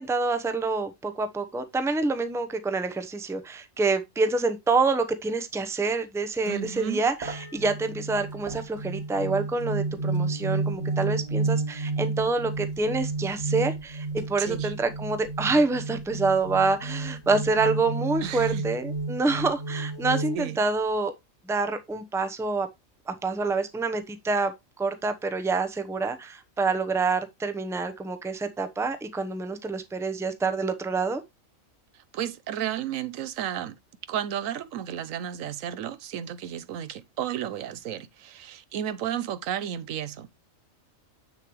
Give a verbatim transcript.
intentado hacerlo poco a poco. También es lo mismo que con el ejercicio, que piensas en todo lo que tienes que hacer de ese de ese Ujú. día y ya te empieza a dar como esa flojerita. Igual con lo de tu promoción, como que tal vez piensas en todo lo que tienes que hacer y por eso te Sí. entra como de: "Ay, va a estar pesado, va va a ser algo muy fuerte". ¿No no has Sí. intentado dar un paso a a paso a la vez, una metita corta, pero ya segura para lograr terminar como que esa etapa y cuando menos te lo esperes ya estar del otro lado? Pues, realmente, o sea, cuando agarro como que las ganas de hacerlo, siento que ya es como de que: "Hoy lo voy a hacer", y me puedo enfocar y empiezo.